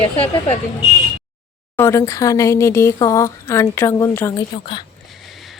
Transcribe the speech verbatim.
อรังคาในในดีก็อันตรังกุนตรังไอ้เจ้าค่ะ